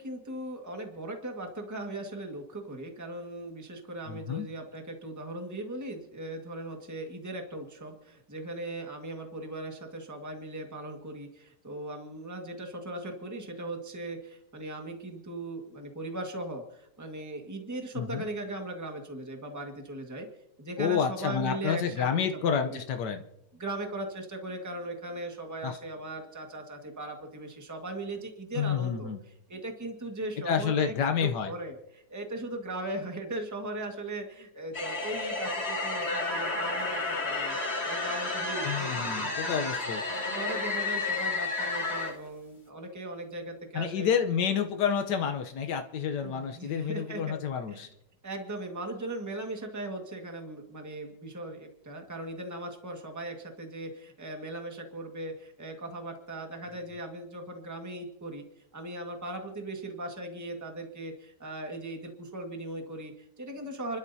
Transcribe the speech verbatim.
কিন্তু অনেক বড় একটা পার্থক্য আমি আসলে লক্ষ্য করি। কারণ বিশেষ করে হু, আমি হু। যদি আপনাকে একটা উদাহরণ দিয়ে বলি, এ ধরেন হচ্ছে ঈদের একটা উৎসব। যেখানে আমি আমার পরিবারের সাথে সবাই মিলে পালন করি। তো আমরা যেটা সচরাচর করি সেটা হচ্ছে মানে আমি কিন্তু মানে পরিবারসহ মানে ঈদের হু, হু। সপ্তাহখানেক আগে আমরা গ্রামে চলে যাই বা বাড়িতে চলে যাই। ও যেখানে আচ্ছা সবাই মানে মিলে আপনারা হচ্ছে একসাথে গ্রামে ঈদ উদযাপন করার করি। চেষ্টা করেন। গ্রামে করার চেষ্টা করি কারণ ওইখানে সবাই বাহ! আসে আমার চাচা, চাচী, পাড়া-প্রতিবেশী সবাই মিলে যে হু, ঈদের হু, আনন্দ, হু। এটা কিন্তু যে এটা আসলে শহরে গ্রামেই কেউ হয়। করে, এটা শুধু গ্রামে হয়। এটা শহরে আসলে এ যতই ঈদ আসুক না কেন এটা মানে গ্রামের মতো হয় না। কারণ গ্রামে তো হু, হু, হু। তা তো অবশ্যই। শহরে দেখা যায় সবাই ব্যস্ত মতো এবং অনেকেই অনেক জায়গা থেকে মানে আসে। ঈদের মেইন উপকরণ হচ্ছে মানুষ নাকি আত্মীয়স্বজন মানুষ? ঈদের মেইন উপকরণ হচ্ছে মানুষ। একদমই। মানুষজনের মেলামেশাটাই হচ্ছে এখানে উম মানে বিষয় একটা। কারণ ঈদের নামাজ পর সবাই একসাথে যে অ্যা মেলামেশা করবে, অ্যা কথাবার্তা দেখা যায় যে আমি যখন গ্রামে ঈদ করি, আমি আমার পাড়া-প্রতিবেশীর বাসায় গিয়ে তাদেরকে আ এই যে ঈদের কুশল বিনিময় করি। যেটা কিন্তু শহরে